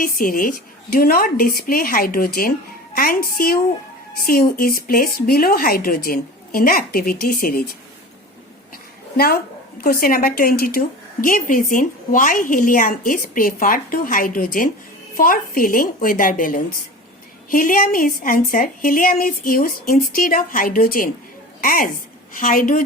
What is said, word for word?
series do not display hydrogen and C U, C U is placed below hydrogen in the activity series. Now question number twenty-two. Give reason why helium is preferred to hydrogen for filling weather balloons. Helium is answer. Helium is used instead of hydrogen as hydrogen